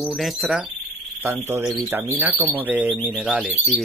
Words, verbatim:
un extra tanto de vitaminas como de minerales y